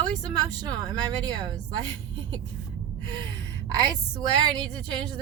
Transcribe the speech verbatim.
always emotional in my videos. Like, I swear I need to change the